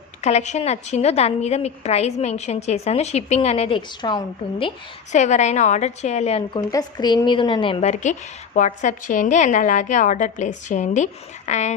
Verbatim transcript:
Collection నచ్చిందో దాని మీద మీకు ప్రైస్ మెన్షన్ చేశాను. షిప్పింగ్ అనేది ఎక్స్ట్రా ఉంటుంది. సో ఎవరైనా ఆర్డర్ చేయాలి అనుకుంటే స్క్రీన్ మీద ఉన్న నెంబర్కి వాట్సాప్ చేయండి అండ్ అలాగే ఆర్డర్ ప్లేస్ చేయండి. అండ్